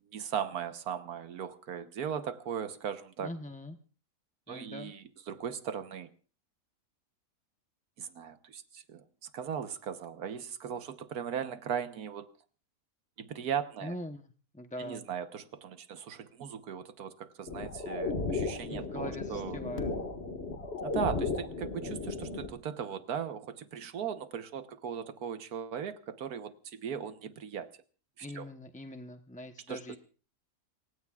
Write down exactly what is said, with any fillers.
не самое-самое легкое дело такое, скажем так. Мгм. Ну М-да. и с другой стороны, не знаю, то есть, э, сказал и сказал. А если сказал что-то прям реально крайне вот неприятное, М, я не да. знаю, я тоже потом начинаю слушать музыку, и вот это вот как-то, знаете, ощущение В того, голове что застревает. а, да, то есть ты как бы чувствуешь то, что это вот это вот, да, хоть и пришло, но пришло от какого-то такого человека, который вот тебе он неприятен. Всё. Именно именно. Знаете, Что даже и что